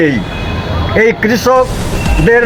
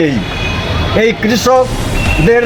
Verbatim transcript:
এই এই কৃষকদের